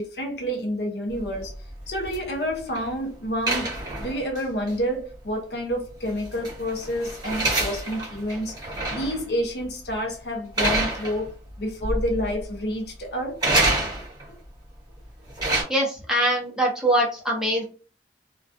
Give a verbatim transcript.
differently in the universe. So do you ever found one do you ever wonder what kind of chemical process and cosmic events these ancient stars have gone through before their life reached Earth? Yes, and that's what's amazing.